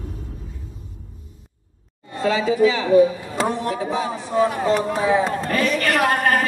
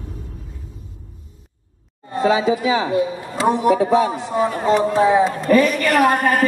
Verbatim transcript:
Selanjutnya ke depan.